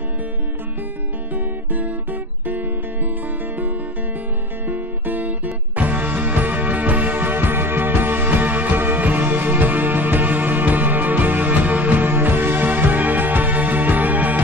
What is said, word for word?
(no speech)